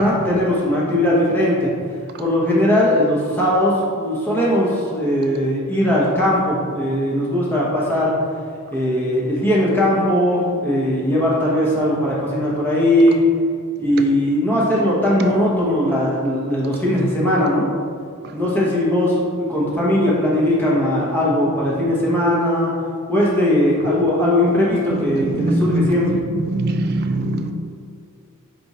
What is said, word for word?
tenemos una actividad diferente. Por lo general, los sábados solemos eh, ir al campo, eh, nos gusta pasar eh, el día en el campo, eh, llevar tal vez algo para cocinar por ahí y no hacerlo tan monótono la, la, los fines de semana, ¿no? No sé si vos con tu familia planifican algo para el fin de semana o es de algo, algo imprevisto que, que te surge siempre.